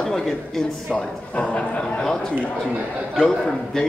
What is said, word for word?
How do I get insight on, on how to, to go from day